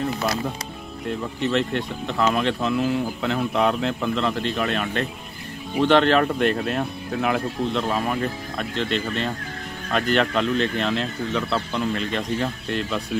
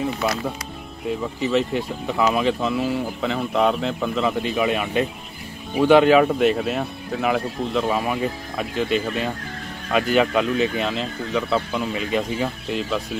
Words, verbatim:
ਇਹਨੂੰ ਬੰਦ ਤੇ ਬਾਕੀ ਬਾਈ ਫਿਰ ਦਿਖਾਵਾਂਗੇ ਤੁਹਾਨੂੰ। ਆਪਾਂ ਨੇ ਹੁਣ ਤਾਰਦੇ ਪੰद्रह ਤਰੀਕ ਵਾਲੇ ਆਂਡੇ, ਉਹਦਾ ਰਿਜ਼ਲਟ ਦੇਖਦੇ ਹਾਂ ਤੇ ਨਾਲੇ ਫਿਰ ਕੂਲਰ ਲਾਵਾਂਗੇ। ਅੱਜ ਦੇਖਦੇ ਹਾਂ ਅੱਜ ਜਾਂ ਕੱਲ੍ਹ ਨੂੰ ਲੈ ਕੇ ਆਉਂਦੇ ਹਾਂ। ਕੂਲਰ ਤਾਂ ਆਪਾਂ ਨੂੰ ਮਿਲ ਗਿਆ ਸੀਗਾ ਤੇ ਬਸ